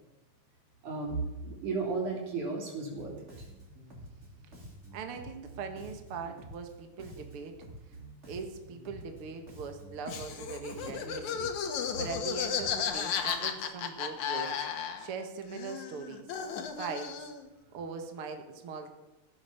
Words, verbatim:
Um, you know, all that chaos was worth it. And I think the funniest part was people debate is people debate was blood versus re- regulatory. But at the end of the day, couples from both worlds share similar stories, fights over smile, small